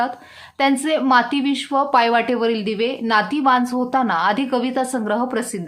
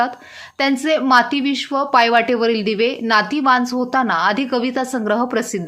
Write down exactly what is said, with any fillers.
त्यांचे मातीविश्व, पायवाटेवरील दिवे, नाती मांज होताना आदी कविता संग्रह प्रसिद्ध